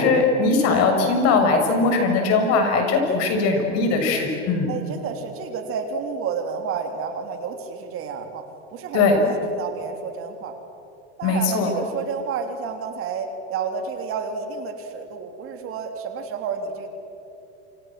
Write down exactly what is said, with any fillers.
是你想要听到来自陌生人的真话，还真不是一件容易的事。哎，嗯，真的是这个在中国的文化里边儿好像尤其是这样哈，不是很容易对，听到别人说真话。当没然了，这个说错，真话，就像刚才聊的，这个要有一定的尺度，不是说什么时候你这